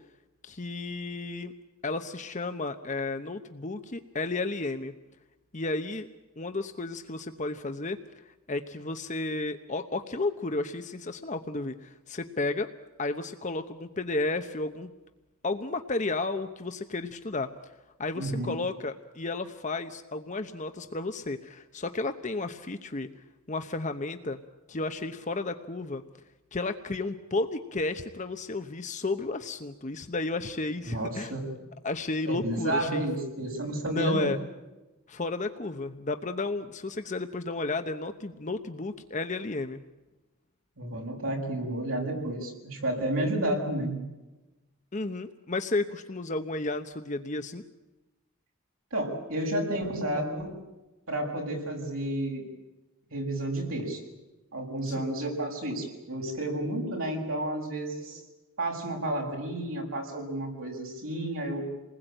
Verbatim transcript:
que ela se chama é, Notebook L L M. E aí, uma das coisas que você pode fazer é que você... Ó, ó que loucura, eu achei sensacional quando eu vi. Você pega, aí você coloca algum P D F, algum, algum material que você queira estudar. Aí você Uhum. coloca e ela faz algumas notas para você. Só que ela tem uma feature, uma ferramenta que eu achei fora da curva, que ela cria um podcast para você ouvir sobre o assunto. Isso daí eu achei, Nossa, achei é loucura, bizarro achei. isso. Isso eu não sabia, Não é não. fora da curva. Dá para dar um, se você quiser depois dar uma olhada, é Note- Notebook L L M. Eu vou anotar aqui, vou olhar depois. Acho que vai até me ajudar também. Uhum. Mas você costuma usar alguma I A no seu dia a dia assim? Então, eu já tenho usado para poder fazer revisão de texto. Há alguns anos eu Sim. faço isso. Eu escrevo muito, né? Então, às vezes, passo uma palavrinha, passo alguma coisa assim, aí eu